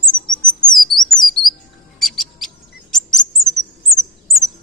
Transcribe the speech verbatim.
(no speech)